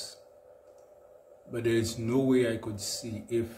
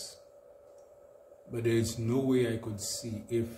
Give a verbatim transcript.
But there is no way I could see if